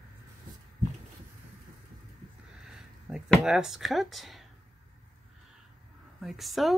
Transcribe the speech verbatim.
like the last cut, like so.